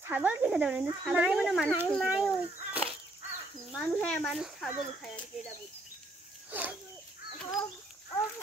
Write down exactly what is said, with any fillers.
ছাগলকে খেতে পারে কিন্তু ছাগল মানে মানুষ মানুষ হ্যাঁ মানুষ ছাগল খায় আর কি এটা বুঝছি।